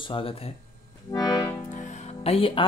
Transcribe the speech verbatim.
स्वागत है। आइए